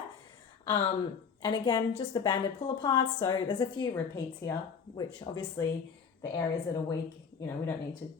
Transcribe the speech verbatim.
Um, and again, just the banded pull aparts. So there's a few repeats here, which obviously the areas that are weak, you know, we don't need to